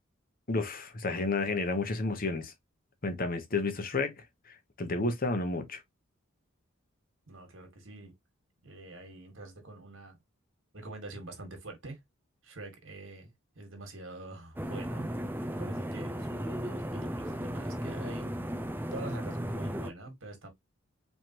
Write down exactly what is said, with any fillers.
Uf, esa escena genera muchas emociones. Cuéntame, si te has visto Shrek, ¿te, te gusta o no mucho? No, claro que sí. Eh, ahí empezaste con una recomendación bastante fuerte. Shrek eh, es demasiado bueno. Así que es una de las películas animadas que hay. Toda la saga es muy buena, pero esta